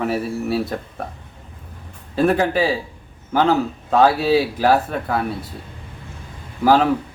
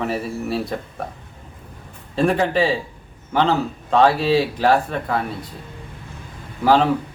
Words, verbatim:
అనేది నేను చెప్తా. ఎందుకంటే మనం తాగే గ్లాసుల కాడి నుంచి, మనం